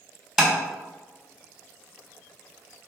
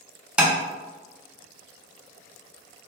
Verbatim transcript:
(no speech)